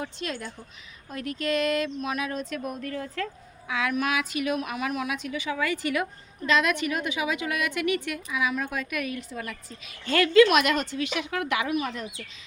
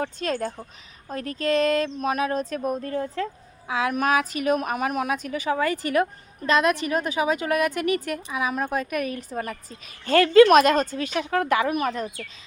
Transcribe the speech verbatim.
করছি। ওই দেখো ওইদিকে মনা রয়েছে, বৌদি রয়েছে, আর মা ছিল, আমার মনা ছিল, সবাই ছিল, দাদা ছিল, তো সবাই চলে গেছে নিচে, আর আমরা কয়েকটা রিলস বানাচ্ছি। হেভি মজা হচ্ছে, বিশ্বাস করো দারুণ মজা হচ্ছে।